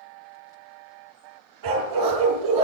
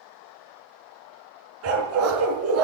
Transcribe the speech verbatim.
(no speech)